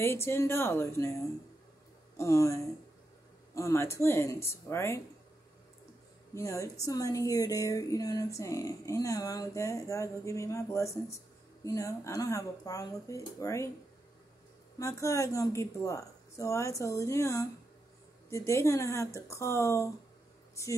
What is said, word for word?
paid ten dollars now on on my twins, right? You know, some money here or there, you know what I'm saying? Ain't nothing wrong with that. God go give me my blessings. You know, I don't have a problem with it, right? My card gonna get blocked. So I told them that they're gonna have to call